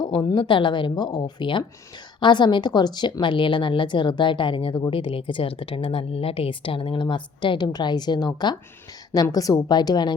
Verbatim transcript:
ഒന്ന് തിള വരുമ്പോൾ ഓഫ് ചെയ്യാം. ആ സമയത്ത് കുറച്ച് മല്ലിയില നല്ല ചെറുതായിട്ട് അരിഞ്ഞത് കൂടി ഇതിലേക്ക് ചേർത്തിട്ടുണ്ട്. നല്ല ടേസ്റ്റാണ്. നിങ്ങൾ മസ്റ്റായിട്ടും ട്രൈ ചെയ്ത് നോക്കാം. നമുക്ക് സൂപ്പായിട്ട് വേണമെങ്കിൽ